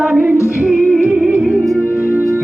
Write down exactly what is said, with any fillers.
않은 길